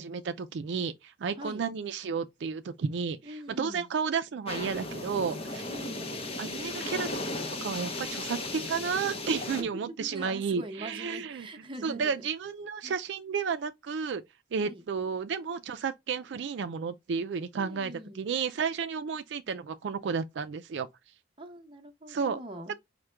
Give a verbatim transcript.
始めた時に、アイコンはい。何にしようっていう時に、うまあ、当然ん。顔出すのは嫌だけど、アニメのキャラのこととかはやっぱ著作権かなっていうふうに思ってしまい、すごい真面目。そう、だから自分の写真ではなく、えっと、でも著作権フリーなものっていうふうに考えた時に、最初に思いついたのがこの子だったんですよ。ああ、なるほそう。だど。